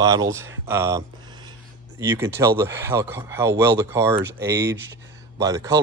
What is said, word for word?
bottles. Uh, you can tell the how, how well the car is aged by the color.